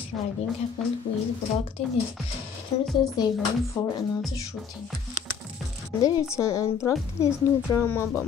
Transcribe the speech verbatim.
driving happened with Burak Deniz. It means that they went for another shooting. Later, and Burak Deniz's new drama